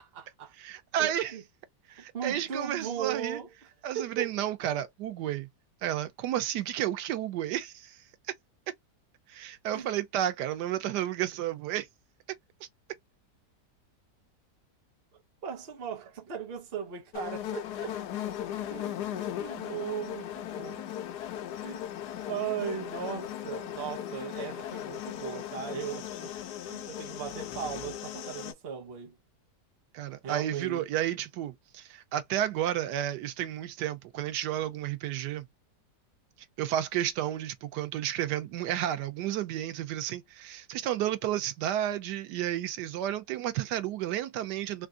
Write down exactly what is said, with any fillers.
Aí, a gente começou bom. a rir. Aí eu falei, não, cara, Uguay. Aí ela, como assim? O que, que é? O que, que é Uguay? Aí eu falei, tá, cara, o nome da tartaruga é Subway. Passou mal com a tartaruga Subway, cara. Ai, nossa, nossa, é muito bom, tá? Eu, eu tenho que bater palmas pra tartaruga Subway. Cara, realmente. Aí virou. E aí, tipo, até agora, é, isso tem muito tempo. Quando a gente joga algum R P G, eu faço questão de, tipo, quando eu tô descrevendo. É raro, alguns ambientes eu viro assim. Vocês estão andando pela cidade, e aí vocês olham, tem uma tartaruga lentamente andando